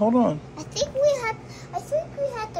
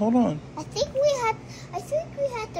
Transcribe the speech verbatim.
Hold on. I think we had, I think we had to